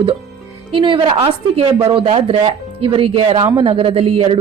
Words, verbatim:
ಇನ್ನು ಇವರ ಆಸ್ತಿಗೆ ಬರೋದಾದ್ರೆ ಇವರಿಗೆ ರಾಮನಗರದಲ್ಲಿ ಎರಡು